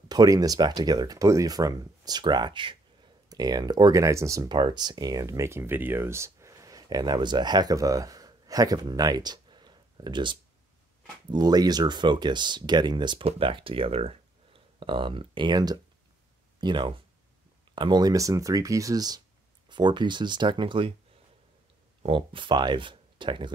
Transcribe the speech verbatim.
putting this back together completely from scratch and organizing some parts and making videos. And that was a heck of a heck of a night. Just laser focus getting this put back together. Um, and, you know, I'm only missing three pieces, four pieces technically. Well, five technically.